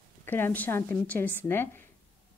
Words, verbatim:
krem şantim içerisine